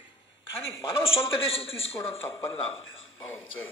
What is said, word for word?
కానీ మనం సొంత డెసిషన్ తీసుకోవడం తప్పని నా ఉద్దేశం.